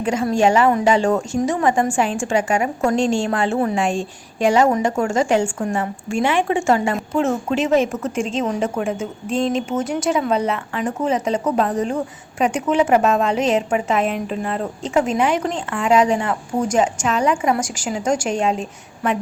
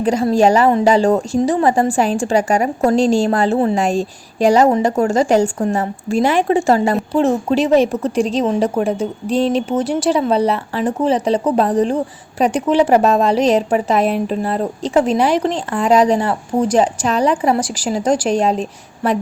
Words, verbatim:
విగ్రహం ఎలా ఉండాలో హిందూ మతం సైన్స్ ప్రకారం కొన్ని నియమాలు ఉన్నాయి. ఎలా ఉండకూడదో తెలుసుకుందాం. వినాయకుడి తొండం ఎప్పుడు కుడివైపుకు తిరిగి ఉండకూడదు. దీనిని పూజించడం వల్ల అనుకూలతలకు బదులు ప్రతికూల ప్రభావాలు ఏర్పడతాయంటున్నారు. ఇక వినాయకుని ఆరాధన పూజ చాలా క్రమశిక్షణతో చేయాలి.